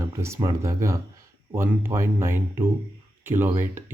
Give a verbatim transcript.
press ಮಾಡಿದಾಗ one point nine to kilowatt